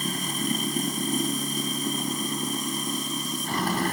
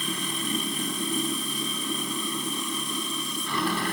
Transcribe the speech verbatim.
(no speech)